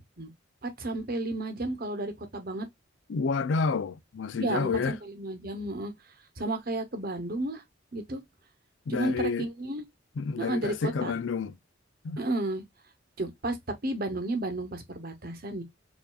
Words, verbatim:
empat sampai lima jam kalau dari kota banget. Wadaw, masih Ya, jauh empat ya. sampai lima jam, heeh. Sama kayak ke Bandung lah gitu. Cuman Dari trekkingnya mm, heeh, dari dari Tasik ke kota. Bandung. Heeh. Cuma pas tapi Bandungnya Bandung pas perbatasan nih.